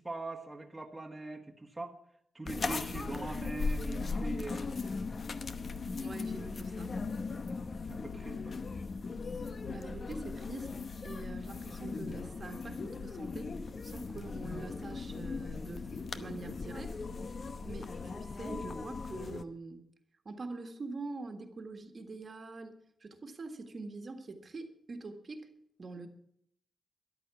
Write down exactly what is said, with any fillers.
passe avec la planète et tout ça. Tous les déchets dans la mer, les déchets. Ouais, j'ai vu tout ça. C'est triste. La vérité, c'est triste et euh, j'ai l'impression que ça impacte notre santé sans que l'on le sache de, de manière directe. Mais tu sais, je vois que euh, on parle souvent d'écologie idéale. Je trouve ça, c'est une vision qui est très utopique dans le